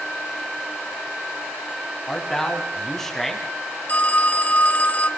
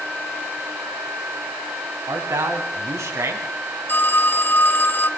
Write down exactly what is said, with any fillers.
Art thou new strength?